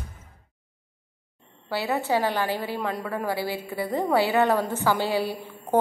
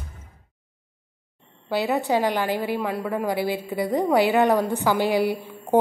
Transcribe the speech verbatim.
வைரா channel அனைவரையும் அன்புடன் வரவேற்கிறது. வைரால வந்து சமையல்